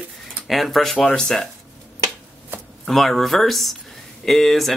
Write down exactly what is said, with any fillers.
and freshwater set. My reverse is an